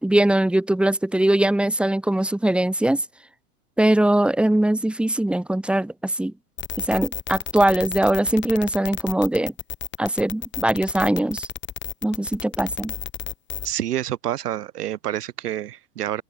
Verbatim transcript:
viendo en YouTube las que te digo, ya me salen como sugerencias, pero eh, me es difícil encontrar así que sean actuales de ahora. Siempre me salen como de hace varios años. No sé si te pasa. Sí, eso pasa. Eh, parece que ya ahora